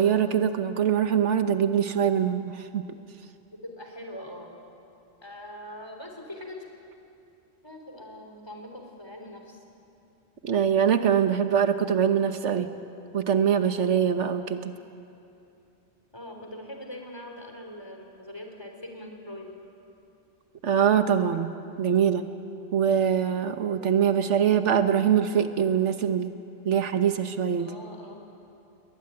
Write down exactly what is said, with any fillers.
صغيرة كده كنا كل ما اروح المعرض اجيب لي شوية منهم. بتبقى حلوة اه آه، بس وفي حاجات شوية بتبقى متعمقة في علم النفس. ايوه انا كمان بحب اقرا كتب علم نفس قوي وتنمية بشرية بقى وكده. اه كنت بحب دايما اقعد اقرا النظريات بتاعت سيجموند فرويد. اه طبعا جميلة و... وتنمية بشرية بقى ابراهيم الفقي والناس اللي هي حديثة شوية دي. اه اه